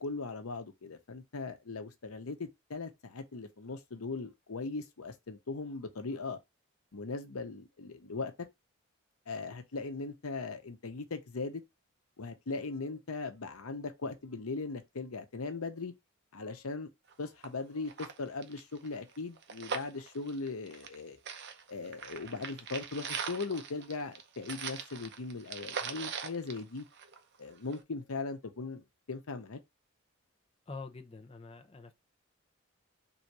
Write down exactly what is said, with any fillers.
كلّه على بعضه كده، فأنت لو استغلّيت التلات ساعات اللي في النُص دول كويس وقسّمتهم بطريقة مناسبة ل ل لوقتك، آآ هتلاقي إن أنت إنتاجيتك زادت، وهتلاقي إن أنت بقى عندك وقت بالليل إنك ترجع تنام بدري، علشان تصحى بدري، تفطر قبل الشغل أكيد، وبعد الشغل آآ آآ وبعد الفطار تروح الشغل وترجع تعيد نفس الروتين من الأول. هل حاجة زي دي آآ ممكن فعلًا تكون تنفع معاك؟ آه جدًا، أنا أنا